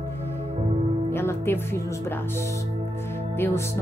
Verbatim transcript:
Ela teve o filho nos braços. Deus não